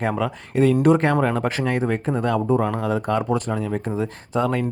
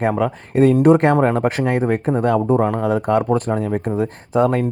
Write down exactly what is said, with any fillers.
Camera. ഇത് indoor ക്യാമറയാണ്, പക്ഷേ ഞാൻ ഇത് വെക്കുന്നത് ഔട്ട്ഡോർ ആണ്, അതായത് കാർ പോർച്ചിലാണ് ഞാൻ വെക്കുന്നത്. സാധാരണ